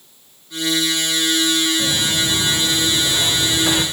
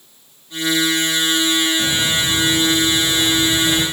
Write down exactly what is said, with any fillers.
(no speech)